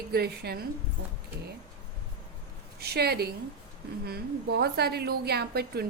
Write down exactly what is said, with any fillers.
इग्रेशन, okay, sharing, बहुत सारे लोग यहाँ पर